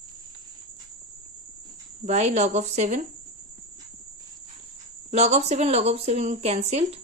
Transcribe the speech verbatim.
by log of seven. Log of seven, log of seven cancelled.